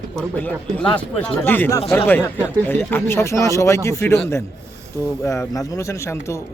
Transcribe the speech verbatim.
জি জি ফারুক ভাই, আপনি সবসময় সবাইকে ফ্রিডম দেন, তো নাজমুল হোসেন শান্ত